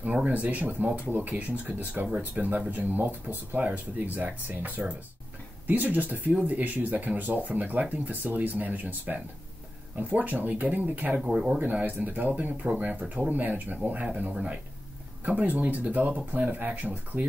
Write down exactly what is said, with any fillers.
An organization with multiple locations could discover it's been leveraging multiple suppliers for the exact same service. These are just a few of the issues that can result from neglecting facilities management spend. Unfortunately, getting the category organized and developing a program for total management won't happen overnight. Companies will need to develop a plan of action with clear